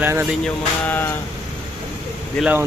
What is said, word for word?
Wala na din yung mga dilaw